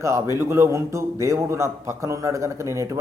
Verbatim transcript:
ఆ వెలుగులో ఉంటూ దేవుడు నా పక్కన ఉన్నాడు కనుక నేను ఎటువంటి